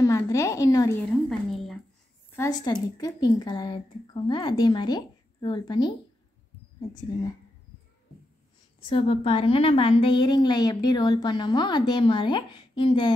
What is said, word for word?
மாதிரி இன்னொரு இயரும் பண்ணிடலாம். ஃபர்ஸ்ட் அதுக்கு பிங்க் கலர் எடுத்துக்கோங்க, அதே மாதிரி ரோல் பண்ணி வச்சுருங்க. ஸோ இப்போ பாருங்கள், நம்ம அந்த இயரிங்கில் எப்படி ரோல் பண்ணோமோ அதே மாதிரி இந்த